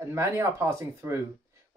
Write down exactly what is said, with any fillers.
and many are passing through.